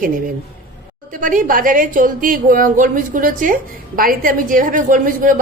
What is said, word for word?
নেবেন। বলতে পারি বাজারে চলতি গোলমরিচগুলো চেয়ে বাড়িতে আমি যেভাবে গোলমরিচগুলো